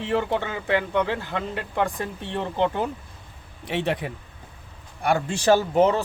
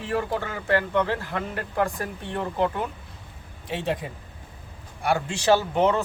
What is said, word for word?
Pure কটনের pant পাবেন, hundred percent pure cotton. এই দেখেন, আর বিশাল বড়